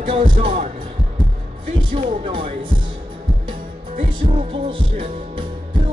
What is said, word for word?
Goes on. Visual noise. Visual bullshit.